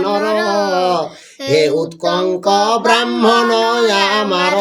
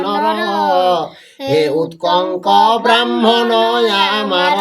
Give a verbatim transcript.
নর হে উৎকঙ্ক ব্রাহ্মণ আমার